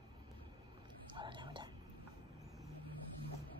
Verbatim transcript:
好了，两位。